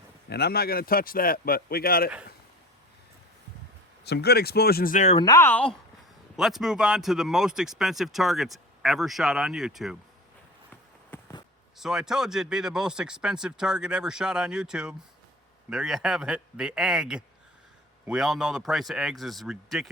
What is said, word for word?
And I'm not going to touch that, but we got it. Some good explosions there. Now, let's move on to the most expensive targets ever shot on YouTube. So I told you it'd be the most expensive target ever shot on YouTube. There you have it, the egg. We all know the price of eggs is ridiculous.